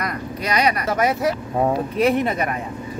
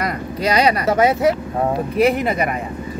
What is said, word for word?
के आया ना, दबाए थे तो के ही नजर आया।